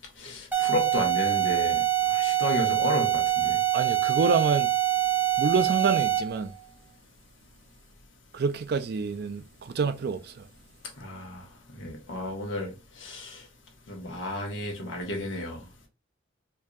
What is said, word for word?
풀업도 안 되는데 시도하기가 좀 어려울 것 같은데. 아니요, 그거랑은 물론 상관은 있지만 그렇게까지는 걱정할 필요가 없어요. 아, 네. 아 오늘 좀 많이 좀 알게 되네요.